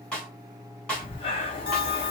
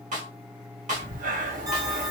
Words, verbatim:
(no speech)